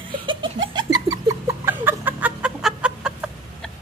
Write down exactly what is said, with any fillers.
(no speech)